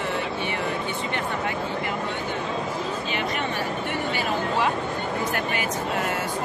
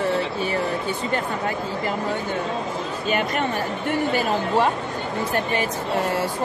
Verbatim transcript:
qui est, euh, qui est super sympa, qui est hyper mode. Et après, on a deux nouvelles en bois. Donc ça peut être euh, soit